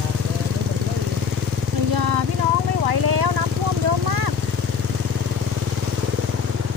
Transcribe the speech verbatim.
อย่าพี่น้องไม่ไหวแล้วน้ำท่วมเยอะมาก